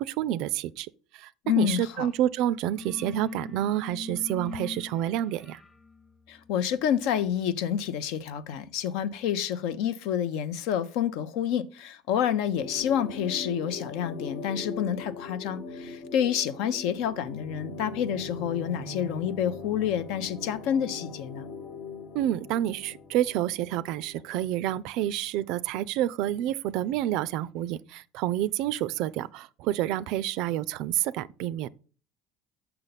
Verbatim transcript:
突出你的气质。那你嗯，是更好。注重整体协调感呢，还是希望配饰成为亮点呀？我是更在意整体的协调感，喜欢配饰和衣服的颜色风格呼应。偶尔呢，也希望配饰有小亮点，但是不能太夸张。对于喜欢协调感的人，搭配的时候有哪些容易被忽略但是加分的细节呢？嗯，当你需追求协调感时，可以让配饰的材质和衣服的面料相呼应，统一金属色调，或者让配饰啊有层次感，避免